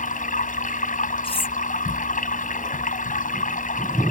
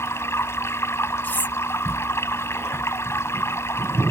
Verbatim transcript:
(no speech)